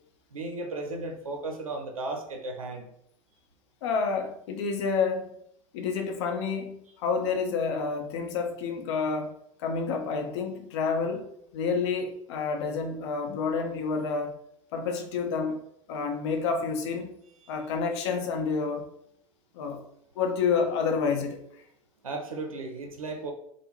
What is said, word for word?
being a present and focused on the task at hand. Uh, it is uh, it is it funny how there is a uh, themes of Kim uh, coming up. I think travel really uh, doesn't uh, broaden your uh, perspective them and make of you seen uh, connections and your uh, what you otherwise it. Absolutely. It's like